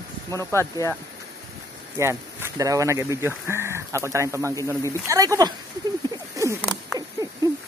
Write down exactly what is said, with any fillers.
monopod. Kaya yan, dalawa nag-video. Ako tsaka yung pamangkin ko nag-video. Aray ko po!